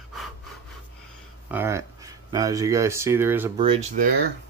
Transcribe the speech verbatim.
All right, now as you guys see, there is a bridge there.